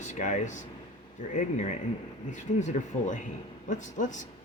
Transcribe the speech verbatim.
guys. They're ignorant, and these things that are full of hate. Let's let's